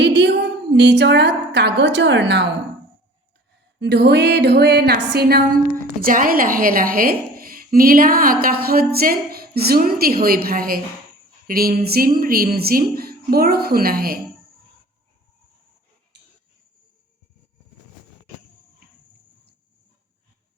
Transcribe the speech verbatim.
দিওঁ নিজৰাত কাগজৰ নাও ঢৌৱে ঢৌৱে নাচি নাও যায় লাহে লাহে নীলা আকাশত যেন জোনটি হৈ ভাহে ৰিমঝিম ৰিমঝিম বৰষুণ আহে।